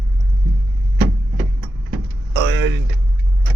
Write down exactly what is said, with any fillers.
Oh,